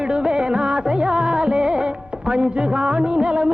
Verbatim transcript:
அஞ்சு காணி நிலம்